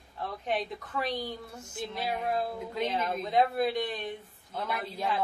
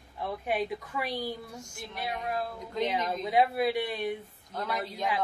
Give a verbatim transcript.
Okay, the cream, the narrow, the cream, yeah, whatever it is. You, know, you have